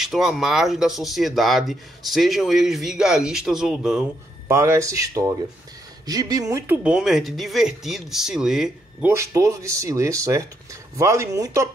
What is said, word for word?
estão à margem da sociedade, sejam eles vigaristas ou não, para essa história. Gibi muito bom, minha gente, divertido de se ler, gostoso de se ler, certo? Vale muito a